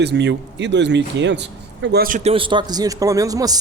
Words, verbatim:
dois mil e dois mil e quinhentos, eu gosto de ter um estoquezinho de pelo menos umas